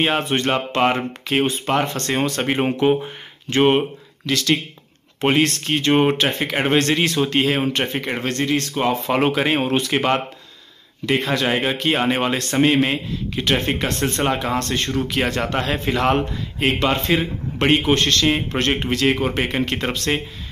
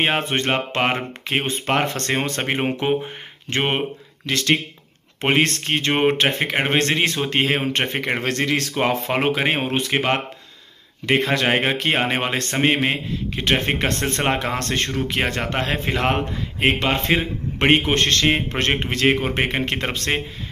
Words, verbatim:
या जुजला पार के उस पार फंसे हों, सभी लोगों को जो डिस्ट्रिक्ट पुलिस की जो ट्रैफिक एडवाइजरीज होती है उन ट्रैफिक एडवाइजरीज को आप फॉलो करें और उसके बाद देखा जाएगा कि आने वाले समय में कि ट्रैफिक का सिलसिला कहां से शुरू किया जाता है। फिलहाल एक बार फिर बड़ी कोशिशें प्रोजेक्ट विजय और बेकन की तरफ से